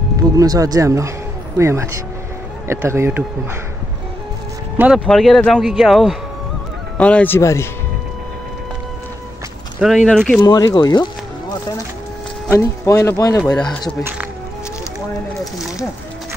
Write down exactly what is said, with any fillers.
पुग्नु छ अझै हाम्रो उयो माथि यताको यो टुप्पोमा। म त फर्केर जाउँ कि क्या हो अलैँची बारी। तर यिनीहरू के मरेको हो यो? अनि पहेँलो पहेँलो भइरहेको सबै।